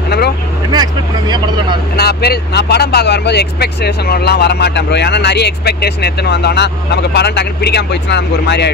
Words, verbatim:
என்ன ப்ரோ என்ன எக்ஸ்பெக்ட் பண்ணுவீங்க படத்துல? நான் நான் பேர் நான் படம் பார்க்க வரும்போது எக்ஸ்பெக்டேஷனோடலாம் வரமாட்டேன் ப்ரோ. ஏன்னா நிறைய எக்ஸ்பெக்டேஷன் எடுத்துன்னு வந்தோன்னா நமக்கு படம் டக்குன்னு பிடிக்காம போயிடுச்சுன்னா நமக்கு ஒரு மாதிரி